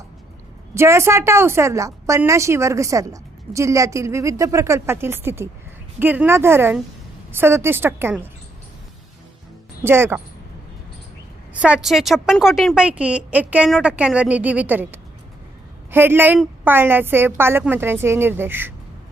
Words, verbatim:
जळसाठा ओसरला, पन्नाशीवर घसरला. जिल्ह्यातील विविध प्रकल्पातील स्थिती. गिरणा धरण सदतीस टक्क्यांवर. जळगाव सातशे छप्पन कोटींपैकी एक्क्याण्णव टक्क्यांवर निधी वितरित. हेडलाईन पाळण्याचे पालकमंत्र्यांचे निर्देश.